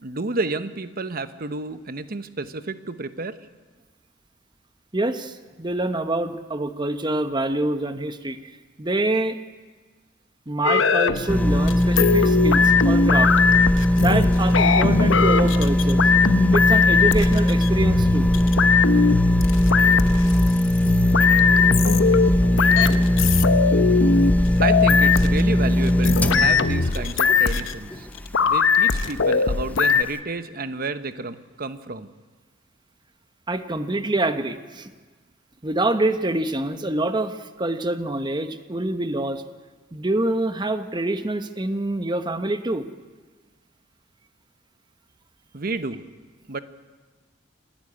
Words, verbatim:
Do the young people have to do anything specific to prepare? Yes, they learn about our culture, values, and history. They might also learn specific skills or craft that are important to our culture. It's an educational experience too. I think it's really valuable to have these kinds of traditions. They teach people about their heritage and where they crum- come from. I completely agree. Without these traditions, a lot of culture knowledge will be lost. Do you have traditions in your family too? We do, but